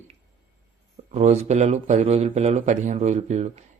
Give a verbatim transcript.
రోజు పిల్లలు, పది రోజుల పిల్లలు, పదిహేను రోజుల పిల్లలు